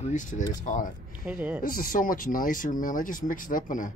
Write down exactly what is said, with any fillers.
degrees today. It's hot. It is. This is so much nicer, man. I just mixed it up in a